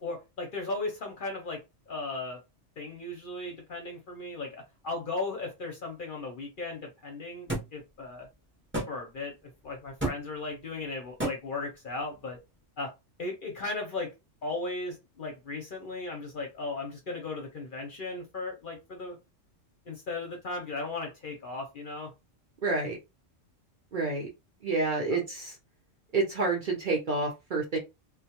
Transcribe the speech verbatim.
or like there's always some kind of like uh thing usually depending for me. Like I'll go if there's something on the weekend, depending if uh for a bit if like my friends are like doing it, it like works out. But uh it, it kind of like always like recently I'm just like, oh, I'm just gonna go to the convention for like for the instead of the time because I don't want to take off, you know. Right. Right. Yeah, it's it's hard to take off for things